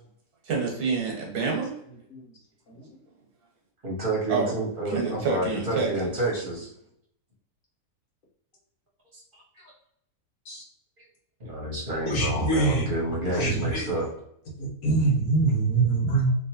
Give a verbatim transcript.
Tennessee and Bama. Kentucky, oh, uh, Kentucky, sorry, Kentucky and, and Texas. No, they screamed all down. Getting my games mixed up.